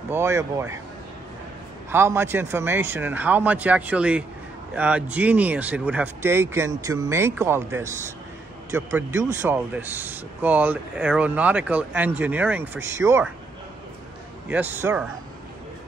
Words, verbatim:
Boy, oh boy. How much information and how much actually uh, genius it would have taken to make all this, to produce all this, called aeronautical engineering for sure. Yes, sir.